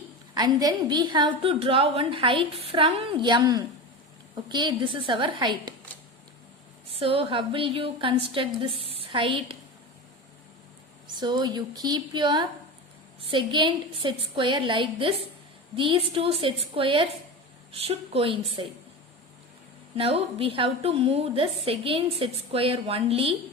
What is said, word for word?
and then we have to draw one height from M. Okay, this is our height. So how will you construct this height? So you keep your second set square like this. These two set squares should coincide. Now we have to move the second set square only